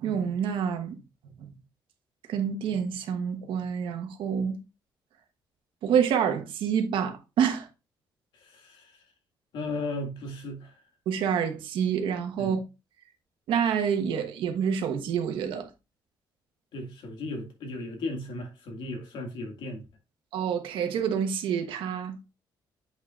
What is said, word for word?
容纳跟电相关，然后不会是耳机吧？呃，不是。不是耳机，然嗯。后那也也不是手机，我觉得。对，手机有有有电池嘛，手机有算是有电的。OK，这个东西它